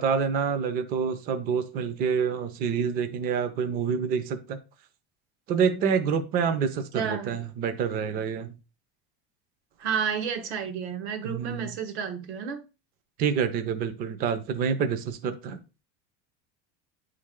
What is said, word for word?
बता देना, लगे तो सब दोस्त मिलके सीरीज देखेंगे या कोई मूवी भी देख सकते हैं। तो देखते हैं, ग्रुप में हम डिस्कस कर क्या? लेते हैं, बेटर रहेगा ये। हाँ, ये अच्छा आइडिया है, मैं ग्रुप में हम्म, मैसेज डालती हूँ, है ना। ठीक है ठीक है, बिल्कुल डाल, फिर वहीं पे डिस्कस करते हैं।